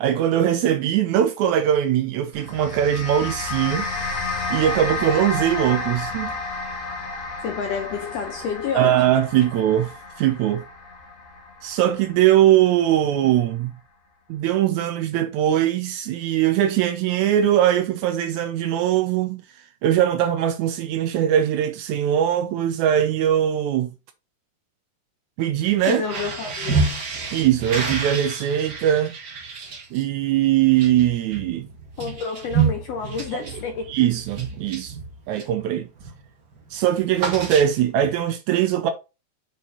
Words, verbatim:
Aí quando eu recebi, não ficou legal em mim. Eu fiquei com uma cara de Mauricinho e acabou que eu não usei o óculos. Você deve ter ficado cheio de ódio. Ah, ficou, ficou. Só que deu, deu uns anos depois e eu já tinha dinheiro, aí eu fui fazer exame de novo. Eu já não tava mais conseguindo enxergar direito sem óculos, aí eu pedi, né? Resolveu fazer. Isso, eu pedi a receita e. Comprou finalmente um óculos decente. Isso, isso. Aí comprei. Só que o que que acontece? Aí tem uns três ou quatro